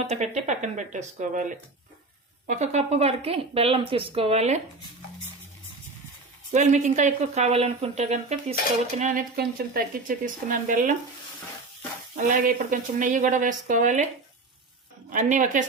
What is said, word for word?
మూత పెట్టి పక్కన పెట్టేసుకోవాలి. ఒక కప్పు వరకు బెల్లం తీసుకోవాలి. ఇవాళ మీకు ఇంకా ఎక్కువ కావాలనుకుంటే కనుక తీసుకోవచ్చు. నేను అనేది కొంచెం తగ్గించి తీసుకున్నాను బెల్లం. అలాగే ఇప్పుడు కొంచెం నెయ్యి కూడా వేసుకోవాలి. అన్నీ ఒకే